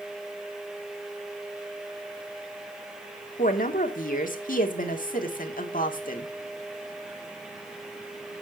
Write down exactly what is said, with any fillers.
For a number of years, he has been a citizen of Boston.